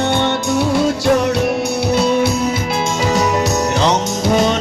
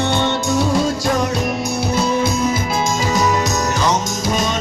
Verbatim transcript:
দু চরণ